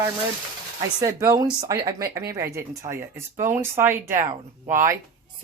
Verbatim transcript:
prime rib. I said bones. I, I maybe I didn't tell you. It's bone side down. Why?